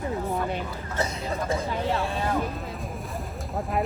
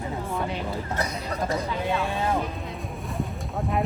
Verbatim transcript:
ก็ถ่าย